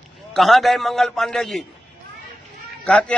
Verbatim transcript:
कहाँ गए मंगल पांडे जी? कहते